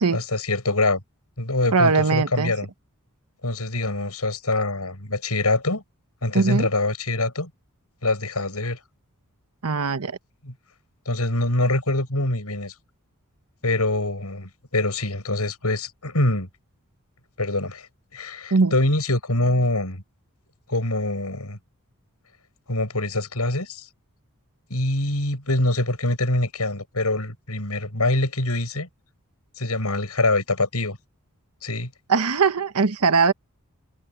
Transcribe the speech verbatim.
sí, hasta cierto grado, o de pronto solo probablemente, sí. cambiaron. Entonces, digamos, hasta bachillerato, antes de Ujú. entrar a bachillerato, las dejabas de ver. Ah, ya. Entonces, no, no recuerdo como muy bien eso, pero, pero sí, entonces, pues, perdóname. Ujú. Todo inició como, como, como por esas clases y pues no sé por qué me terminé quedando, pero el primer baile que yo hice se llamaba el jarabe tapatío, ¿sí? El jarabe.